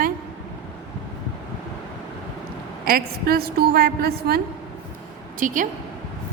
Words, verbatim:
X plus two Y plus one, ठीक है।